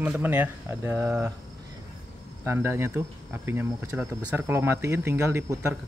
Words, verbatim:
teman-teman ya, ada tandanya tuh apinya mau kecil atau besar. Kalau matiin tinggal diputar ke